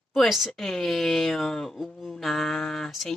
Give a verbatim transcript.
Pues eh, una señora